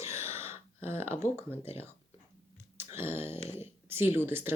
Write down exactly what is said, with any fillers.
або в коментарях. Ці люди страждають